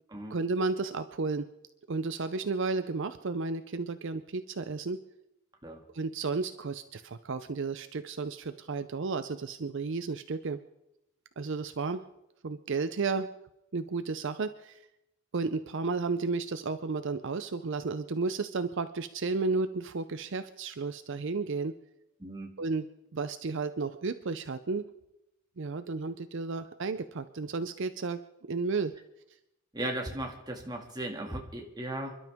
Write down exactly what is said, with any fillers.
Mhm. konnte man das abholen. Und das habe ich 'ne Weile gemacht, weil meine Kinder gern Pizza essen. Klar. Und sonst kost verkaufen die das Stück sonst für drei Dollar. Also, das sind Riesenstücke. Also, das war vom Geld her 'ne gute Sache. Und 'n paarmal haben die mich das auch immer dann aussuchen lassen. Also, du musstest dann praktisch zehn Minuten vor Geschäftsschluss da hingehen Mhm. und was die halt noch übrig hatten, ja, dann haben die dir da eingepackt und sonst geht's ja in Müll. Ja, das macht das macht Sinn. Aber j ja